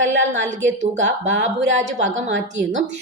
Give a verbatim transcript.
മോഹൻലാൽ നൽകിയ തുക ബാബുരാജ് വകമാറ്റിയെന്നും